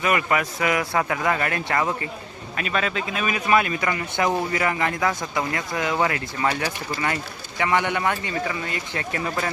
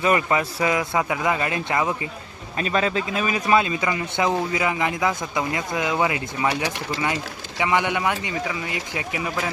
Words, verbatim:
जवळपास सात आठ दहा गाड्यांची आवक आहे आणि बऱ्यापैकी नवीनच माल आहे मित्रांनो. शाहू, विरांग आणि दहा सत्तावन्न याच व्हरायटीचे माल जास्त करून आहे. त्या मालाला मागणी मित्रांनो एकशे एक्क्याण्णव पर्यंत